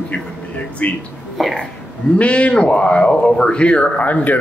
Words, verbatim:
human beings eat. Yeah. Meanwhile, over here, I'm getting